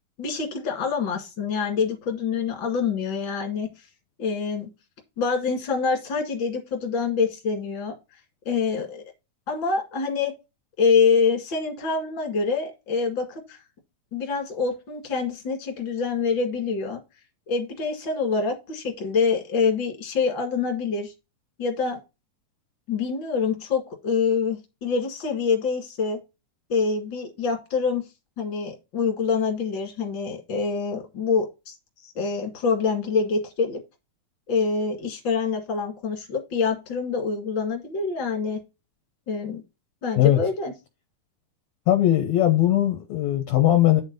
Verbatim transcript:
bir şekilde alamazsın. Yani dedikodunun önü alınmıyor yani. Ee, bazı insanlar sadece dedikodudan besleniyor. Ee, ama hani e, senin tavrına göre e, bakıp biraz olsun kendisine çekidüzen verebiliyor. E, bireysel olarak bu şekilde e, bir şey alınabilir ya da bilmiyorum çok e, ileri seviyedeyse e, bir yaptırım hani uygulanabilir. Hani e, bu e, problem dile getirilip e, işverenle falan konuşulup bir yaptırım da uygulanabilir yani. E, bence Evet. böyle. Tabii ya bunun e, tamamen